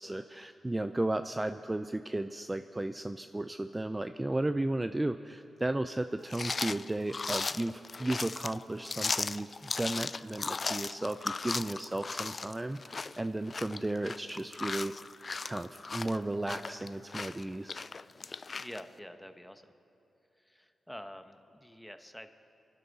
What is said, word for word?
or, you know, go outside and play with your kids, like play some sports with them, like, you know, whatever you wanna do. That'll set the tone for your day of you've you've accomplished something, you've done that commitment to yourself, you've given yourself some time, and then from there it's just really kind of more relaxing, it's more at ease. Yeah, yeah, that'd be awesome. Um, yes, I